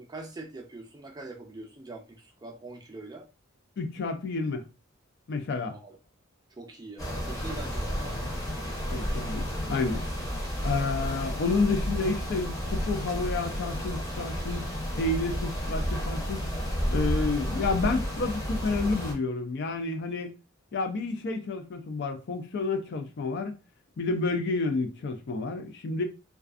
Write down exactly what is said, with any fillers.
Kaç set yapıyorsun? Ne kadar yapabiliyorsun jumping squat on kiloyla? üç çarpı yirmi mesela. Aa, çok iyi ya. Çok iyi bence. Aynen. Ee, onun dışında işte kutu havaya atarsın, tutarsın, eğilirsin, tutarsın. Ee, ya ben squat'ı çok önemli buluyorum. Yani hani ya bir şey çalışması var, fonksiyonel çalışma var, bir de bölge yönelik çalışma var. Şimdi